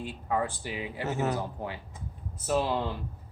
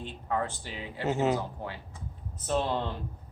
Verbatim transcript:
power steering, everything's mm-hmm. on point. So um,